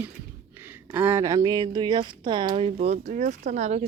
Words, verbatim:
আর আমি দুই হপ্তাহ হইব দুই হপ্তাহ না আরও